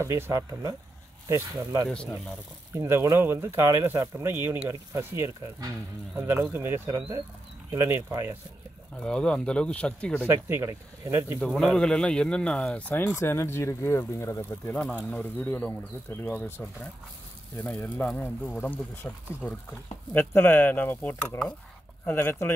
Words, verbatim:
அப்படியே சாப்பிட்டோம்னா டேஸ்ட் நல்லா இருக்கும் நல்லா இருக்கும் இந்த உணவு வந்து காலையில் சாப்பிட்டோம்னா ஈவினிங் வரைக்கும் பசியே இருக்காது அந்த அளவுக்கு மிக சிறந்த இளநீர் பாயாசம் அதாவது அந்த அளவுக்கு சக்தி கிடைக்கும் சக்தி கிடைக்கும் எனர்ஜி இந்த உணவுகள் எல்லாம் என்னென்ன சயின்ஸ் எனர்ஜி இருக்குது அப்படிங்கிறத பற்றியெல்லாம் நான் இன்னொரு வீடியோவில் உங்களுக்கு தெளிவாகவே சொல்கிறேன் ஏன்னா எல்லாமே வந்து உடம்புக்கு சக்தி பொருட்கள் வெத்தலை நாம் போட்டிருக்கிறோம் அந்த வெத்தலை